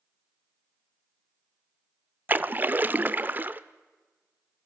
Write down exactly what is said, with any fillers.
(no speech)